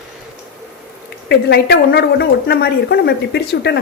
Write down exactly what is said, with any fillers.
இப்போ இது லைட்டாக ஒன்றோட ஒன்று ஒட்டின மாதிரி இருக்கும். நம்ம இப்படி பிரித்து விட்டு